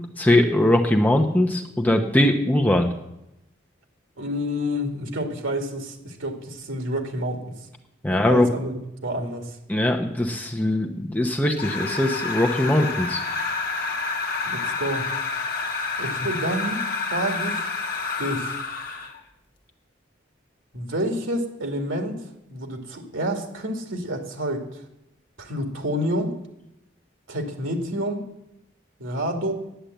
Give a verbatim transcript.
C. Rocky Mountains oder D. Ural? Mm, ich glaube, ich weiß es. Ich glaube, das sind die Rocky Mountains. Ja, Alles Rock, andere war anders. ja, das ist richtig. Es ist Rocky Mountains. Let's go. Okay, dann frage ich dich. Welches Element wurde zuerst künstlich erzeugt? Plutonium, Technetium, Rado